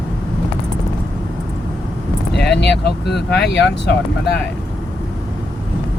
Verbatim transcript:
แต่อันเนี้ยเขาคือเขาให้ย้อนสอนมาได้